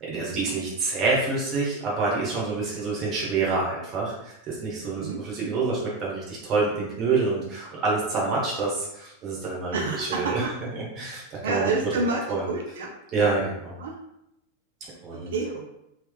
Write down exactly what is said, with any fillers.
Ne, also die ist nicht zähflüssig, aber die ist schon so 'n bisschen so 'n bisschen schwerer einfach. Das ist nicht so 'ne super flüssige Soße, das schmeckt dann richtig toll mit den Knödeln und und alles zermatscht, das das ist dann immer richtig schön. Da kann Ja, man das sich ist wirklich Tomaten freuen. gut, ja. Ja, genau. Und Okay.